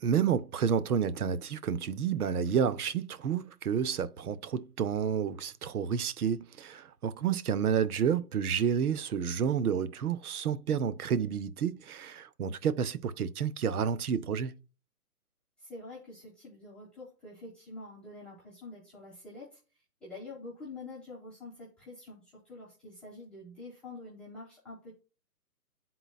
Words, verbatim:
Même en présentant une alternative, comme tu dis, ben, la hiérarchie trouve que ça prend trop de temps ou que c'est trop risqué. Alors comment est-ce qu'un manager peut gérer ce genre de retour sans perdre en crédibilité ou en tout cas passer pour quelqu'un qui ralentit les projets? C'est vrai que ce type de retour peut effectivement hein, donner l'impression d'être sur la sellette. Et d'ailleurs, beaucoup de managers ressentent cette pression, surtout lorsqu'il s'agit de défendre une démarche un peu